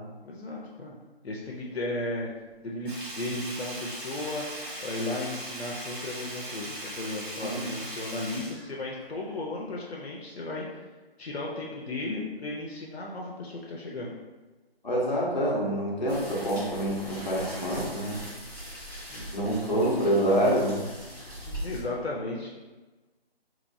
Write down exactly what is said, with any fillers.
Exato, cara. E aí você tem que é, delimitar uma pessoa para ir lá e ensinar sempre a mesma coisa. Então, por exemplo, lá no seu analista, você vai todo ano praticamente, você vai tirar o tempo dele para ele ensinar a nova pessoa que está chegando. Exato, é, não tem essa bom também que faz mais, né? Não todos empresários, né? Exatamente.